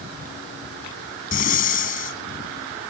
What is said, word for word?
(no speech)